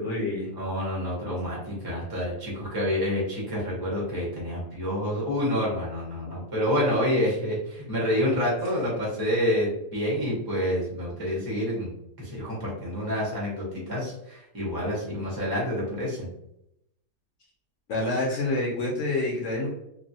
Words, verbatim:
Uy, no, no, no, traumática, hasta de chicos que había, de chicas recuerdo que tenían piojos. Uy, no, hermano, no, no. Pero bueno, oye, me reí un rato, la pasé bien y pues me gustaría seguir, qué sé yo, compartiendo unas anecdotitas igual así más adelante, ¿te parece? Dale, Axel, eh, cuídate y que te vaya bien.